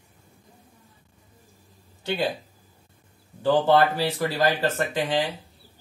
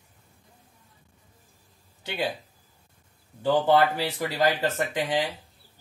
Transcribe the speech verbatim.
ठीक है, दो पार्ट में इसको डिवाइड कर सकते हैं।